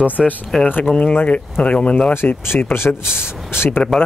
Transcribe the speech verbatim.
Entonces él recomienda que, recomendaba si, si, si preparas